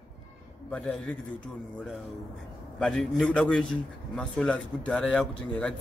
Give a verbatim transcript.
But I really don't know what I but Nick Dagoji, Masolas good data, I could think